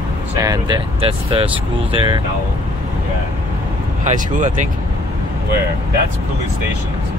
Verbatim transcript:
And th that's the school there. Now, yeah. High school, I think. Where? That's police stations.